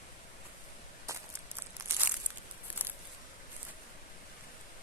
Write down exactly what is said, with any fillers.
(no speech)